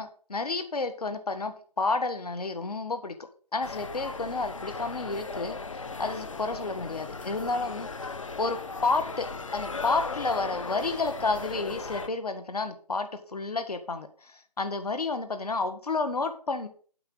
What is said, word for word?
நெறைய பேருக்கு வந்து பார்த்தீங்கன்னா, பாடல்னாலே ரொம்ப பிடிக்கும். ஆனா சில பேருக்கு வந்து அது பிடிக்காம இருக்கு. அது குறை சொல்ல முடியாது. இருந்தாலும் ஒரு பாட்டு, அந்த பாட்டுல வர வரிகளுக்காகவே சில பேர் வந்து பார்த்தீங்கன்னா, அந்த பாட்டு ஃபுல்லா கேட்பாங்க. அந்த வரிய வந்து பார்த்தீங்கன்னா, அவ்ளோ நோட் பண்